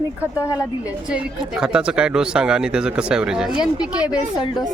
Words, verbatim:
खत ह्याला दिले जैविक खत. खताचं काय डोस सांगा आणि त्याचं कसं ॲव्हरेज आहे? एन पी के बेसल डोस